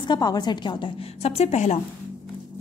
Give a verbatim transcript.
इसका power set क्या होता है। सबसे पहला